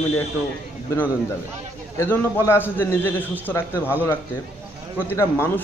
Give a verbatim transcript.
মিলে একটু বিনোদন যাবে। এজন্য বলা আছে যে নিজেকে সুস্থ রাখতে, ভালো রাখতে প্রতিটা মানুষ